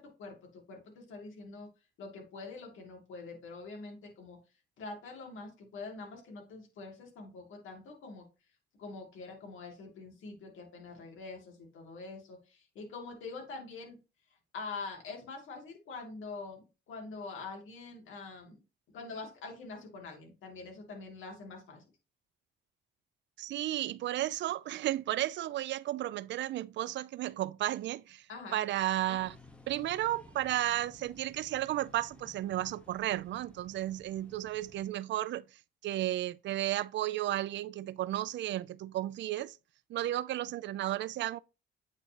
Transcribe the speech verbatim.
tu cuerpo, tu cuerpo te está diciendo lo que puede y lo que no puede, pero obviamente como trata lo más que puedas, nada más que no te esfuerces tampoco tanto como como quiera, como es el principio, que apenas regresas y todo eso. Y como te digo también, ah, es más fácil cuando, cuando alguien, am, cuando vas al gimnasio con alguien, también eso también lo hace más fácil. Sí, y por eso, por eso voy a comprometer a mi esposo a que me acompañe Ajá. para, primero, para sentir que si algo me pasa, pues él me va a socorrer, ¿no? Entonces, eh, tú sabes que es mejor que te dé apoyo a alguien que te conoce y en el que tú confíes. No digo que los entrenadores sean